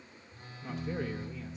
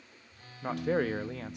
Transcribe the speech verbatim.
Not very early, at